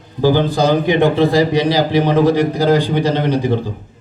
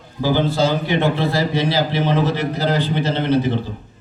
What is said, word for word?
Baban Salunkhe doctor साहेब यांनी आपले मनोगत व्यक्त करावे अशी मी त्यांना विनंती करतो.